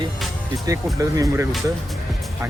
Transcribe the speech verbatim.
इथे कुठलं मेमोरियल होतं